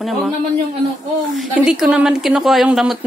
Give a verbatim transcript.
Huwag naman yung ano ko. Hindi ko naman kinukuha yung damot